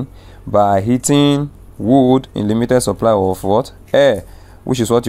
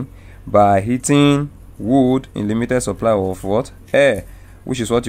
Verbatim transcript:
by heating wood in limited supply of what? Air, which is what